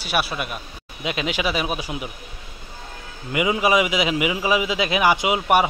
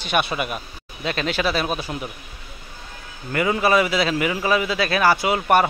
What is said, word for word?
সাতশো টাকা। দেখেন এই সেটা দেখেন কত সুন্দর মেরুন কালারের ভিতরে, দেখেন মেরুন কালারের ভিতরে দেখেন আঁচল পার